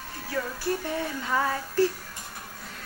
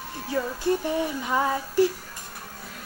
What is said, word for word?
You're keeping my beat.